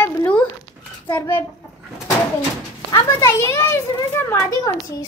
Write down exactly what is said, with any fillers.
Blue, sir पे pink. आप बताइएगा इसमें से मादी कौन सी?